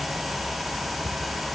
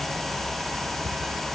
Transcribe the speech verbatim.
(no speech)